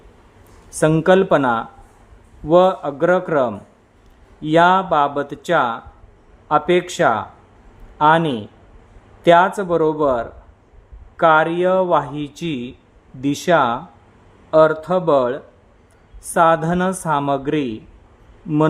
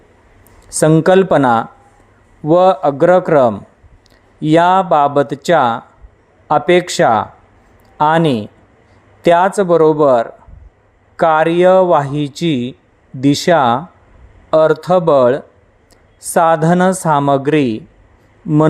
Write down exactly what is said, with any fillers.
संकल्पना व अग्रक्रम याबाबतच्या अपेक्षा आणि त्याचबरोबर कार्यवाहीची दिशा, अर्थबळ, साधनसामग्री,